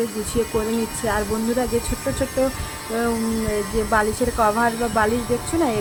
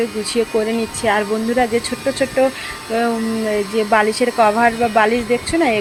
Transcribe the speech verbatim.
গুছিয়ে করে নিচ্ছি। আর বন্ধুরা, যে ছোট্ট ছোট্ট যে বালিশের কভার বা বালিশ দেখছো না,